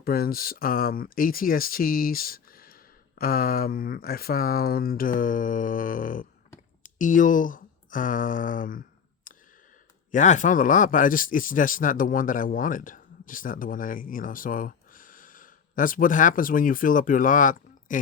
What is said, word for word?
brands, um, A T S Ts. Um, I found uh, Eel. Um, yeah, I found a lot, but I just it's just not the one that I wanted. Just not the one I you know. So that's what happens when you fill up your lot